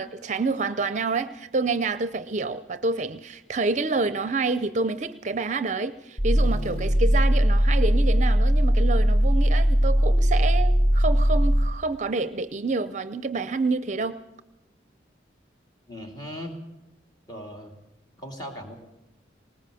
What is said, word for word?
trái ngược hoàn toàn nhau đấy. Tôi nghe nhạc tôi phải hiểu và tôi phải thấy cái lời nó hay thì tôi mới thích cái bài hát đấy. Ví dụ mà kiểu cái cái giai điệu nó hay đến như thế nào nữa nhưng mà cái lời nó vô nghĩa thì tôi cũng sẽ không không không có để để ý nhiều vào những cái bài hát như thế đâu. Ừ hứ. Ờ, không sao cả.